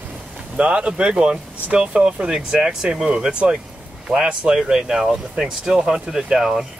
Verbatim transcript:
Not a big one. Still fell for the exact same move. It's like last light right now. The thing still hunted it down.